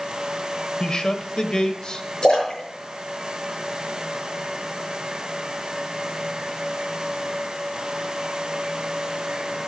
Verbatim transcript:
He shut the gates.